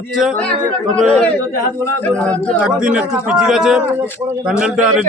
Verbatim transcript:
তবে একদিন একটু পিছিয়ে গেছে প্যান্ডেলটা